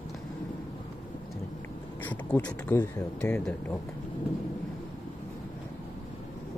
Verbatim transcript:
छुटकू छुटकू है होते हैं the dog.